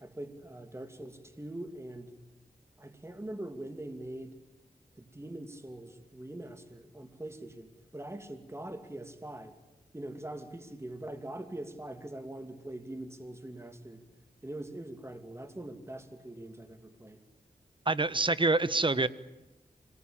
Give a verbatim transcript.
I played uh, Dark Souls two, and I can't remember when they made the Demon's Souls remaster on PlayStation, but I actually got a P S five, you know, because I was a P C gamer, but I got a P S five because I wanted to play Demon's Souls remastered, and it was it was incredible. That's one of the best looking games I've ever played. I know, Sekiro, it's so good.